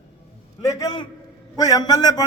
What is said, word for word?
लेकिन कोई एमएलए